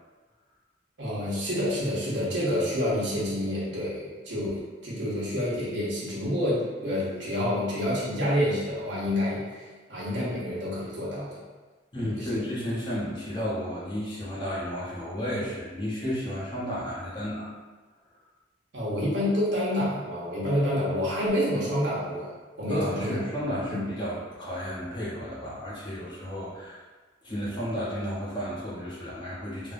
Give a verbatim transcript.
呃，是的，是的，是的，这个需要一些经验，对，就就就是说需要一点练习，只不过呃，只要只要勤加练习的话，应该啊，应该每个人都可以做到的。嗯，对，是。之前像你提到过你喜欢打羽毛球，我也是，你是喜欢双打呢还是单打？啊，我一般都单打啊，我一般都单打，我还没怎么双打过，我没有怎呃，是，么双打过。双打是比较考验配合的吧，而且有时候觉得双打经常会犯的错误就是两个人会去抢